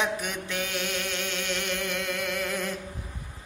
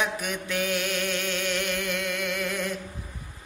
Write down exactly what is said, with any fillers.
सकते।